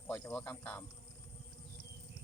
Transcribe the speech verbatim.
ปล่อยเฉพาะกล้ามกราม